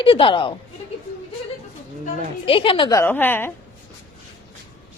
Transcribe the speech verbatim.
দাঁড়াও, এখানে দাঁড়াও। হ্যাঁ